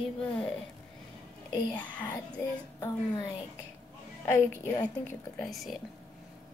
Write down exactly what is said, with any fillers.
but it had this um like oh you, you, I think you guys see it.